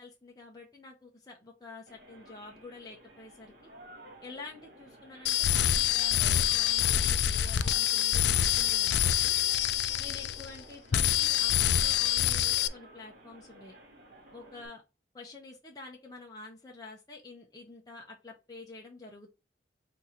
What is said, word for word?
కలిసింది కాబట్టి నాకు ఒక స ఒక సర్టెన్ జాబ్ గూడా లేకపోయేసరికి ఎలాంటిది చూసుకున్నానంటే నేను ఎక్కువ అంటే మనకి అప్పట్లో ఆన్‌లైన్‌లో కొన్ని ప్లాట్‌ఫార్మ్స్ ఉన్నాయి. ఒక క్వెషన్ ఇస్తే దానికి మనం ఆన్సర్ రాస్తే ఇన్ ఇంత అట్లా పే చేయడం జరుగు